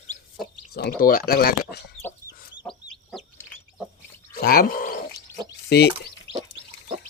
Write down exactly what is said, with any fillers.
สองตัวละหลักๆสามสี่